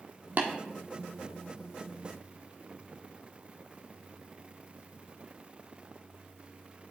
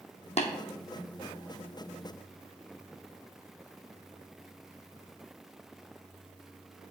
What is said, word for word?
(no speech)